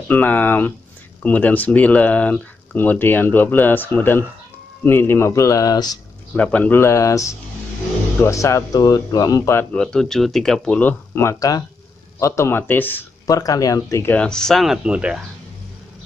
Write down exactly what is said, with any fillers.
enam, kemudian sembilan, kemudian dua belas, kemudian ini lima belas, delapan belas, dua puluh satu, dua puluh empat, dua puluh tujuh, tiga puluh, maka otomatis perkalian tiga sangat mudah.